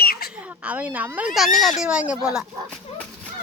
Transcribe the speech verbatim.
அவங்க நம்மளுக்கு தண்ணி காட்டிடுவாங்க போல.